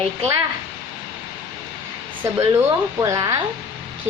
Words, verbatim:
Baiklah, sebelum pulang